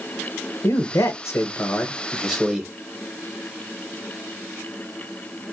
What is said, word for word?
"You bet," said Pod, nicely.